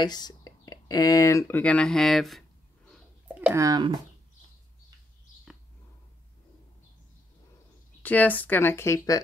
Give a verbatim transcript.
and we're going to have um, just going to keep it